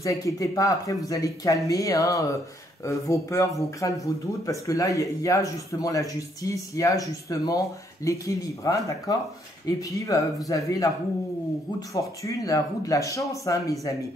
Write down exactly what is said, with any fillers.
Ne vous inquiétez pas, après vous allez calmer hein, euh, euh, vos peurs, vos craintes, vos doutes, parce que là, il y a justement la justice, il y a justement l'équilibre, hein, d'accord? Et puis, bah, vous avez la roue, roue de fortune, la roue de la chance, hein, mes amis.